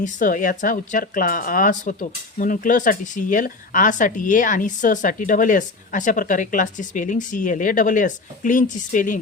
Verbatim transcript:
स याचा उच्चार क्लास होतो, म्हणून क्ल साठी सी एल, आ साठी ए आणि स साठी डबल एस. अशा प्रकारे क्लासची spelling C L A double S. क्लीनची spelling